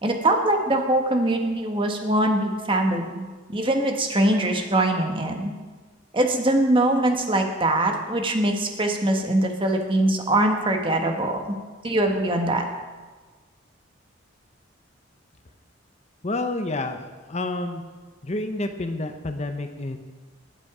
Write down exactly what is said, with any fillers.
And it felt like the whole community was one big family, even with strangers joining in. It's the moments like that which makes Christmas in the Philippines unforgettable. Do you agree on that? Well, yeah. Um, during the pand- pandemic, it